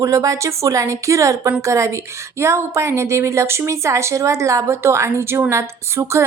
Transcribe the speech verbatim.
गुलाबाचे फूल आणि खीर अर्पण करावी. या उपायाने देवी लक्ष्मीचा आशीर्वाद लाभतो आणि जीवनात सुख